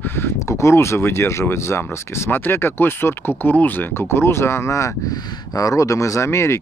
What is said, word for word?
кукуруза выдерживает заморозки. Смотря какой сорт кукурузы. Кукуруза, она родом из Америки.